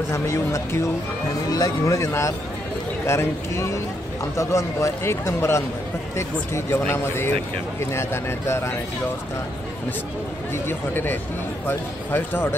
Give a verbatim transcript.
आम्ही येऊन नक्की येऊ फॅमिलीला घेऊनच येणार, कारण की आमचा जो अनुभव आहे एक नंबर अनुभव आहे. प्रत्येक गोष्टी जेवणामध्ये येण्या जाण्याचा राहण्याची व्यवस्था आणि जी जी हॉटेल आहे ती फाईव्ह फाईव्ह स्टार हॉटेल